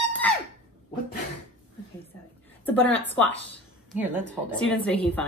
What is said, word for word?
What the? Okay, sorry. It's a butternut squash. Here, let's hold it. Steven's making fun.